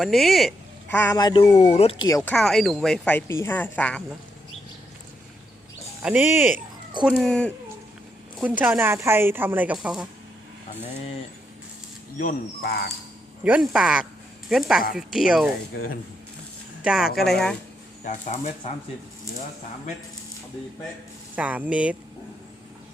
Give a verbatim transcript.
วันนี้พามาดูรถเกี่ยวข้าวไอ้หนุ่มไวไฟปีห้าสามเนาะอันนี้คุณคุณชาวนาไทยทำอะไรกับเขาคะอันนี้ย่นปากย่นปากย่นปากคือเกี่ยวจากอะไรคะจากสามเมตรสามสิบเหลือสามเมตรพอดีเป๊ะสามเมตร